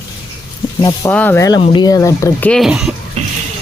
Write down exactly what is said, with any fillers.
என்னப்பா வேலை முடியாதட்டிருக்கே.